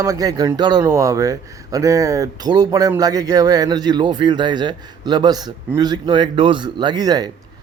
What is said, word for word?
માં ક્યાંય ઘંટાળો ન આવે અને થોડું પણ એમ લાગે કે હવે એનર્જી લો ફીલ થાય છે એટલે બસ મ્યુઝિકનો એક ડોઝ લાગી જાય